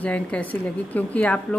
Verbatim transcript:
design कैसी लगी, क्योंकि आप लोग